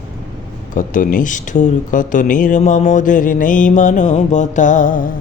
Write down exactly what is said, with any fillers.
কত নিষ্ঠুর কত নির্মম ওদের নেই মানবতা।